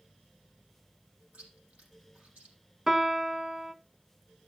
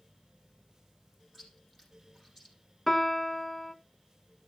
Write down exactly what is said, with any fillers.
(no speech)